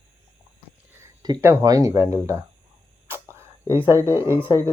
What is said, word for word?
ঠিকঠাক হয়নি প্যান্ডেলটা। এই সাইডে এই সাইডে